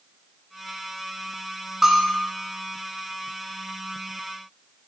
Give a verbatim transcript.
(no speech)